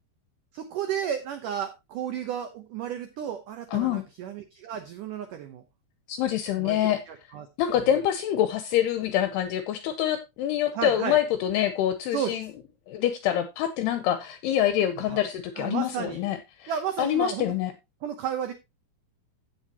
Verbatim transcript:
そこでなんか交流が生まれると、新たななんかひらめきが自分の中でもそうですよ生まれてる気ね。がします。なんか電波信号発せるみたいな感じで、こう人とよによってはうまはいはい。いことね、こう通そうです。信できたら、パッてなんかいいアイデア浮かんだりする時あ、ありますまさに。いもんね。や、まさありまに今ほんと、したよね。この会話で